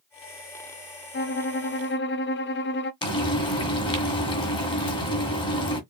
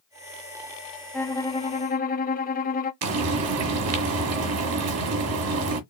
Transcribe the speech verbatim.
(no speech)